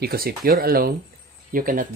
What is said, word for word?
Because if you're alone, you cannot